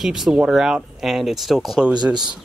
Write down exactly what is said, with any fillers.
keeps the water out and it still closes